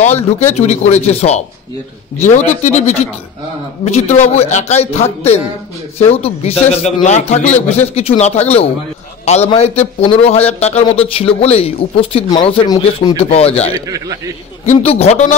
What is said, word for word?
দল ঢুকে চুরি করেছে সব। যেহেতু তিনি বিচিত্রবাবু একাই থাকতেন, সেহেতু বিশেষ না থাকলে বিশেষ কিছু না থাকলেও আলমারিতে পনেরো হাজার টাকার মতো ছিল বলেই উপস্থিত মানুষের মুখে শুনতে পাওয়া যায়। কিন্তু ঘটনা